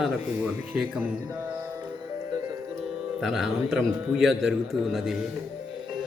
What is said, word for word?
కు అభిషేకము తన అనంతరం పూజ జరుగుతూ ఉన్నది.